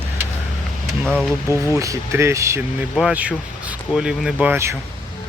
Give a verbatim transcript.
На лобовухі тріщин не бачу, сколів не бачу.